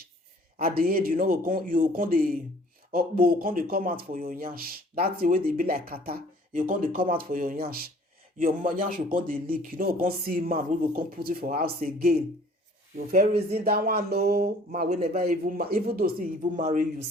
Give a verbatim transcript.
At the end, you know, you come the or come they come out for your yansh. That's the way they be like kata. You come they come out for your yansh. Your yansh will come they leak. You know, come see man we will come put it for house again. You very reason that one, no man will never even even though see even marry you.